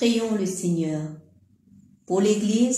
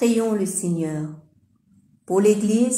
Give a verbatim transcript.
Prions le Seigneur pour l'Église